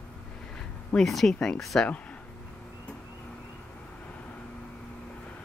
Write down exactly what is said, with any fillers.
At least he thinks so.